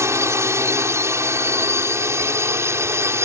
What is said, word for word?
(no speech)